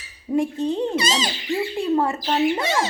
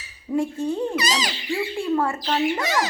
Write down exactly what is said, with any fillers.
இன்னைக்கு நம்ம கியூட்டி மார்க்கான்ல